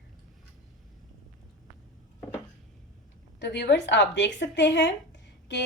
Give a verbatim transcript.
तो व्यूअर्स, आप देख सकते हैं कि